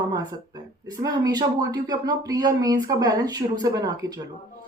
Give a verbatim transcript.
आ सकता है। इसमें हमेशा बोलती हूँ कि अपना प्री और मेंस का बैलेंस शुरू से बना के चलो।